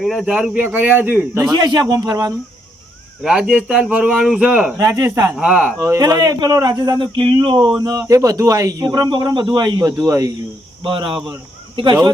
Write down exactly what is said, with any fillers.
હજાર રૂપિયા કર્યા છે. નશી છે ગોમ ફરવાનું? રાજસ્થાન ફરવાનું છે. રાજસ્થાન? હા. પેલો એ પેલો રાજસ્થાન નો કિલ્લો ને એ બધું આવી ગયું. પ્રોગ્રામ પ્રોગ્રામ બધું આવી ગયું. બધું આવી ગયું. બરાબર.